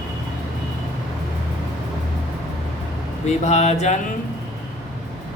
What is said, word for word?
विभाजन